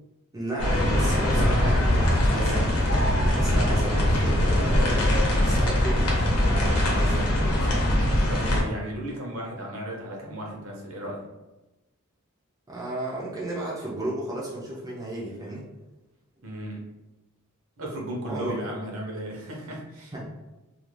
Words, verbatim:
Nice. يعني قولوا لي كام واحد، هنعرض على كام واحد بس، ايه رأيك؟ آه ممكن نبعت في الجروب وخلاص ونشوف مين هيجي، فاهمني. امم افرض جم هو كلهم يا بيبقى عم، هنعمل ايه؟